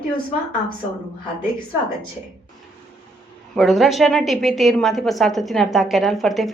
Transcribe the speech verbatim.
ન્યૂઝમાં આપ સૌનું હાર્દિક સ્વાગત છે। વડોદરા શહેરના ટીપી તેર માંથી પસાર થતી નર્મદા કેનાલ ફરતે